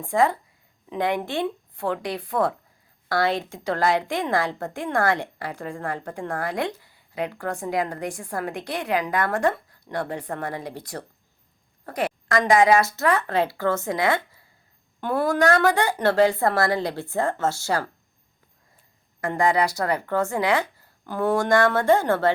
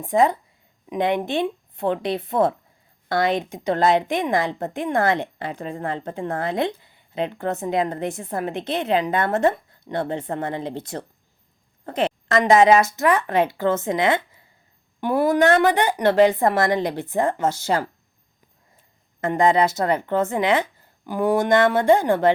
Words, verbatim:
Answer nineteen forty four ആയിരത്തി തൊള്ളായിരത്തി നാൽപ്പത്തി നാല് ആയിരത്തി തൊള്ളായിരത്തി നാൽപ്പത്തി നാലിൽ റെഡ് ക്രോസിൻ്റെ അന്തർദേശീയ സമിതിക്ക് രണ്ടാമതും നോബൽ സമ്മാനം ലഭിച്ചു. ഓക്കെ, അന്താരാഷ്ട്ര റെഡ് ക്രോസിന് മൂന്നാമത് നൊബേൽ സമ്മാനം ലഭിച്ച വർഷം. അന്താരാഷ്ട്ര റെഡ് ക്രോസിന് മൂന്നാമത് നൊബേൽ